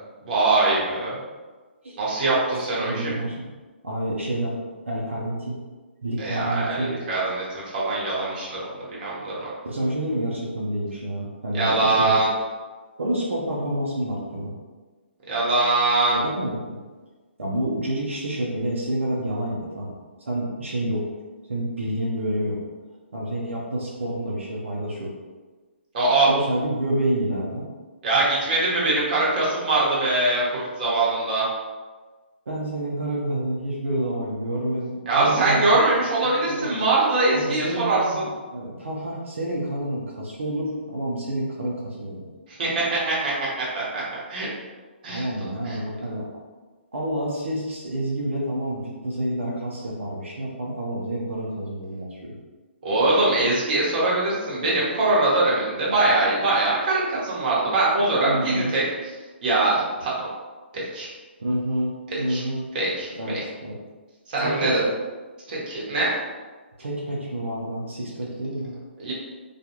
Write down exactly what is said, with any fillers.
Vay be! Nasıl yaptın sen o işi? Sinirlidir. Abi şeyden, Elternate'in Lig Veya Ternate'i Elgalet'in falan yalan işler onlar, inanmıyorum. yoksa bir şey değil mi? Gerçekten değilmiş ya. Yani böyle spor, Yalan. böyle spor performansını da arttırdı. Yalan. Değil mi? Ya bu çocuk işte şey yapıyor. L S E kadar yalan ya tamam. Sen şey yok. Senin bildiğin bir önemi yok. Tamam senin yaptığın sporun da bir şeye faydası yok. Aa! O senin göbeğin ileride. Ya gitmedi mi? Benim kara kasım vardı be Covid zamanında. Ben senin kara kasını hiçbir zaman görmedim. Ya Ama sen görmemiş olabilirsin. Vardı, Ezgi'ye senin, sorarsın. tamam senin karının kası olur ama senin kara kası olur. Tamam mı? Yani hani Allah'ın seskisi Ezgi bile tamam fitness'a gider kas yapar bir şey yapar tamam senin kara kası olur ya çocuk. Oğlum Ezgi'ye sorabilirsin. Benim korona döneminde bayağı bayağı kara kasım vardı. Ben o dönem bir tek ya tamam peki. Hı hı. Peki. Hı hı. Peki. Evet, peki. Evet. Sen tek ne dedin? Peki ne? Tek pack mi vardı? Six pack değil mi?